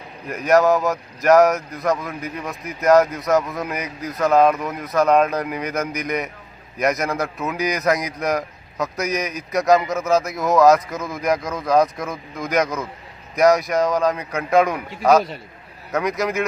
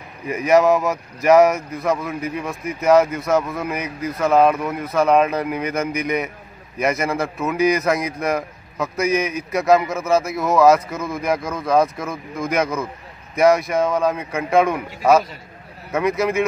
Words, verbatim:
याबाबत ज्या दिवसापासून डी पी बसली त्या दिवसापासून एक दिवसाला आड दोन दिवसाला आड निवेदन दिले, याच्यानंतर तोंडी सांगितलं. फक्त हे इतकं काम करत राहतं की हो आज करू उद्या करू आज करू उद्या करू. त्या विषयावर आम्ही कंटाळून कमीत कमी दीड